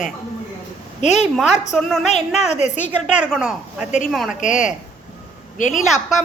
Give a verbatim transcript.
ஏய் மார்க் சொன்னோன்னா என்ன ஆகுது? சீக்கிரட்டாக இருக்கணும், அது தெரியுமா உனக்கு? வெளியில் அப்பா